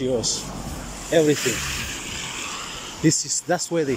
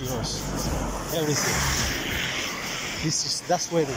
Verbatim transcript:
Yours, everything. This is that's wedding.